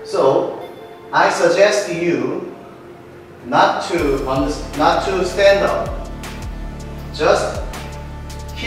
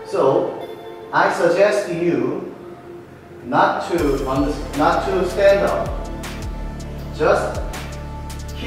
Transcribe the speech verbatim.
So I suggest you not to not to stand up. Just